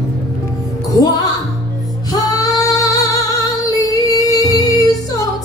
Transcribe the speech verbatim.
kwa